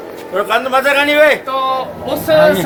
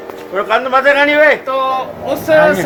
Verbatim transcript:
कंद मजा नहीं हुए तो उस